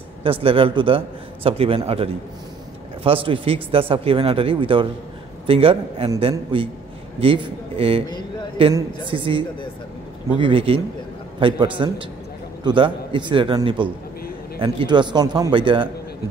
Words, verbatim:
just lateral to the subclavian artery. First we fix the subclavian artery with our finger, and then we give a ten c c bupivacaine five percent to the ipsilateral nipple, and it was confirmed by the